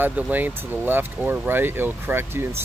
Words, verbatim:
the lane to the left or right, it will correct you and